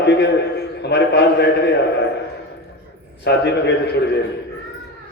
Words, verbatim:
क्योंकि हमारे पास बैठ गए आप आए शादी में गए थे थोड़ी देर